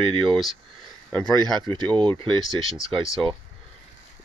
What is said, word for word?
videos. I'm very happy with the old PlayStations, guys, so